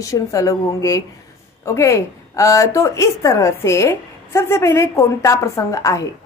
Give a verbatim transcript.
अलग होंगे। ओके, तो इस तरह से सबसे पहले कोणता प्रसंग आहे